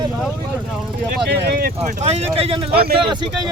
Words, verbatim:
ਇੱਕ ਮਿੰਟ ਅਸੀਂ ਕਹੀ ਜਾਂਦੇ ਅਸੀਂ ਕਹੀ